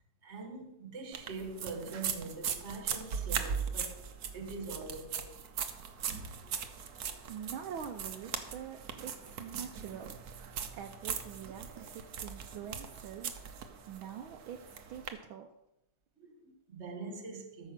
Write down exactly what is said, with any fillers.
And this shape culture more with fashion slang, but it is always. Not always, but it's natural. Fabric reacts with influences. Now it's digital. Balance is king.